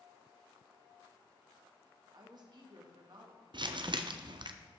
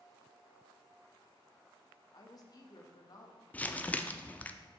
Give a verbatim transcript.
I was eager for knowledge.